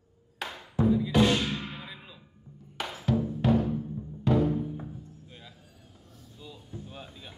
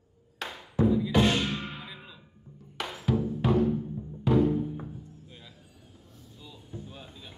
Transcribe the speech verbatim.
Kan gini, dengerin dulu. Tuh ya. Tuh, dua, tiga.